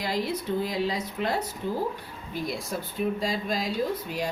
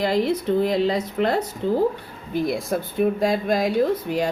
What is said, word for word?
I is two L H plus two V H. Substitute that values. We are